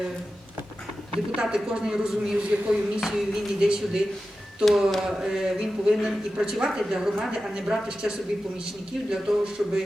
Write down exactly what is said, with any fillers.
Депутати кожен розумів, з якою місією він йде сюди, то він повинен і працювати для громади, а не брати ще собі помічників для того, щоб